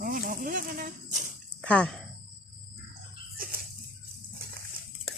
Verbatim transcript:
อ๋อดอกเลือกนะค่ะ